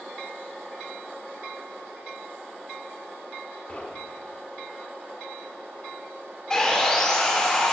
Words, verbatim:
(no speech)